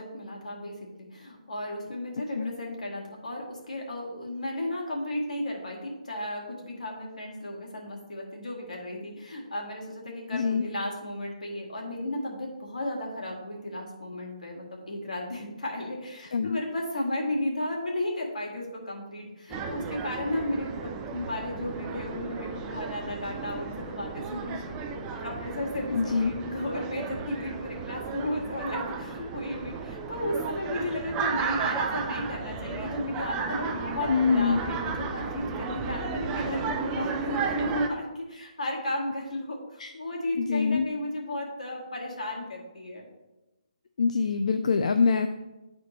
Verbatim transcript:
मिला था बेसिकली और उसमें मुझे रिप्रेज़ेंट करना था और उसके अ, मैंने ना कंप्लीट नहीं कर पाई थी। चा कुछ भी था अपने फ्रेंड्स लोगों के साथ मस्ती-वस्ती जो भी कर रही थी। अ, मैंने सोचा था कि कर लूँगी जी। लास्ट मोमेंट पे ये और मेरी ना तबीयत बहुत ज़्यादा खराब हो गई थी लास्ट मोमेंट पे मतलब एक रात दिन पहले। अच्छा। तो मेरे पास समय भी नहीं था और मैं नहीं कर पाई थी उसको कंप्लीट। तो उसके कारण ना मेरे ग्रुप वाले जो भी थे उन्होंने मेरे को बहुत ज़्यादा डाँटा, मुझसे तो बातें सुनी। प्रोफ़ेसर से भी जी। सुनी, और बेइज़्ज़ती हुई पूरे क्लास में रोज़ रोज़ हुई भी। तो उस समय मुझे लगा कि नहीं यार ऐसा नहीं करना चाहिए। जो मेरी आदत है ना बहुत खराब है कि जो हर चीज़ करने में आलस करती हूँ हार के हर काम कर लो, वो चीज़ कहीं न जी। कहीं मुझे बहुत परेशान करती है। जी, बिल्कुल अब मैं